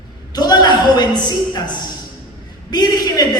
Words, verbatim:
Todas las jovencitas, vírgenes de